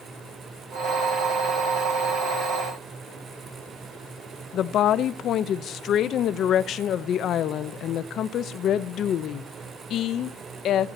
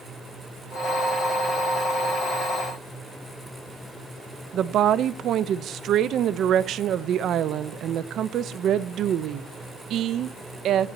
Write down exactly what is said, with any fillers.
The body pointed straight in the direction of the island, and the compass read duly E X